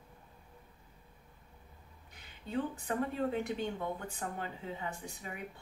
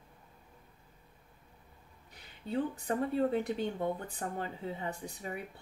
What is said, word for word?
You, some of you are going to be involved with someone who has this very